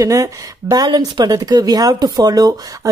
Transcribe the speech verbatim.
balance பண்றதுக்கு we have to follow a